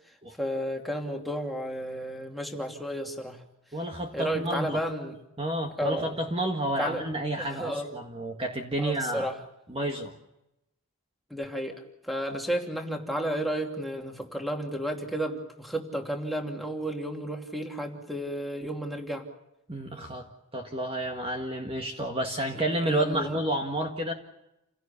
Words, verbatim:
فكان الموضوع آه، ماشي بعشوائية الصراحة. ولا ايه رأيك؟ خططنا تعالى بقى لها. ن- اه ولا اه خططنا لها ولا تعالى عملنا اي حاجة اصلا، وكانت اه الدنيا الصراحة بايظة. دي حقيقة. فأنا شايف إن احنا تعالى، ايه رأيك ن- نفكر لها من دلوقتي كده بخطة كاملة من أول يوم نروح فيه لحد آه، يوم ما نرجع. نخطط لها يا معلم، قشطة. بس هنكلم الواد محمود يلا. وعمار كده،